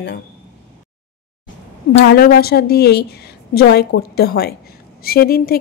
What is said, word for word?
না, ভালোবাসা দিয়েই জয় করতে হয়। সেদিন থেকে